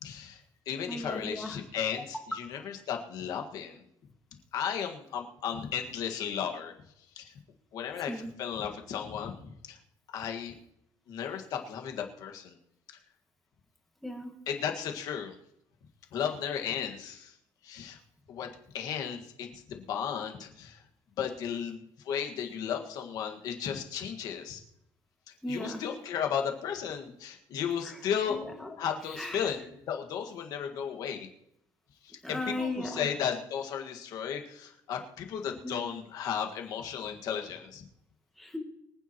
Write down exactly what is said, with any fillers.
Even if a Oh yeah. relationship ends, you never stop loving. I am I'm, an endlessly lover. Whenever I f- Same. fell in love with someone, I never stop loving that person. Yeah. And that's the truth. Love never ends. What ends, it's the bond, but the l- way that you love someone, it just changes. You will Yeah. still care about that person. You will still Yeah. have those feelings. Th- those will never go away. And Uh, people who yeah. say that those are destroyed are people that don't have emotional intelligence.